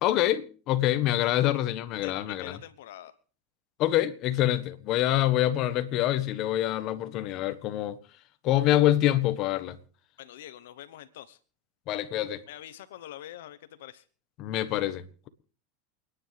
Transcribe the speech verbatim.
Ok, ok, me agrada esa reseña, me De agrada, me primera agrada. temporada. Ok, excelente. Voy a, voy a ponerle cuidado y sí le voy a dar la oportunidad a ver cómo, cómo me hago el tiempo para verla. Bueno, Diego, nos vemos entonces. Vale, Me cuídate. avisas cuando la veas a ver qué te parece. Me parece.